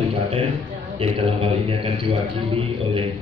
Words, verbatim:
Kabupaten yang dalam hal ini akan diwakili oleh